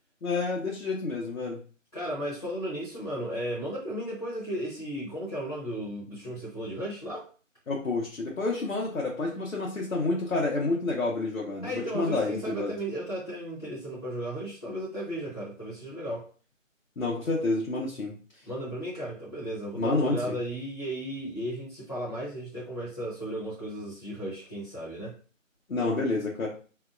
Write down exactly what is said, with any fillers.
É, desse jeito mesmo, velho. Cara, mas falando nisso, mano, é, manda pra mim depois aqui, esse. Como que é o nome do, do filme que você falou de Rush lá? É o post. Depois eu te mando, cara. Pode que você não assista muito, cara. É muito legal ver ele jogando. É, vou então, te mandar assim, aí. Sabe, até me, eu tava até me interessando pra jogar Rush, talvez eu até veja, cara. Talvez seja legal. Não, com certeza, eu te mando sim. Manda pra mim, cara? Então beleza. Eu vou Mano, dar uma olhada aí e aí e a gente se fala mais e a gente até conversa sobre algumas coisas de Rush, quem sabe, né? Não, beleza, cara.